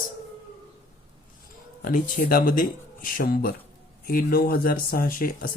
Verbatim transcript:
आणि छेदामध्ये शंभर, हे नऊ हजार सहाशे असं